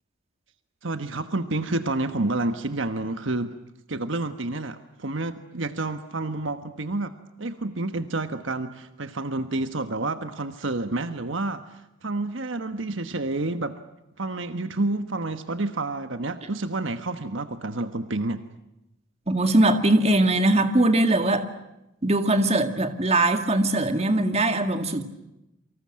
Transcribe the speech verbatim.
สวัสดีครับคุณปิงคือตอนนี้ผมกำลังคิดอย่างหนึ่งคือเกี่ยวกับเรื่องดนตรีนี่แหละผมอยากจะฟังมุมมองคุณปิงว่าแบบเอ้ยคุณปิงเอนจอยกับการไปฟังดนตรีสดแบบว่าเป็นคอนเสิร์ตไหมหรือว่าฟังแค่ดนตรีเฉยๆแบบฟังใน YouTube ฟังใน Spotify แบบเนี้ยรู้สึกว่าไหนเข้าถึงมากกว่ากันสำหรับคุณปิงเนี่ยโอ้โหสำหรับปิ๊งเองเลยนะคะพูดได้เลยว่าดูคอนเสิร์ตแบบไลฟ์คอนเสิร์ตเนี่ยมันได้อารมณ์สุด